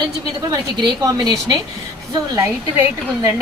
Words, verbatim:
మీద కూడా మనకి grey combination, so light weight ఉందండి.